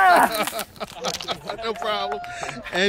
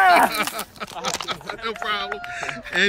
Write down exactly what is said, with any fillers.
No problem. And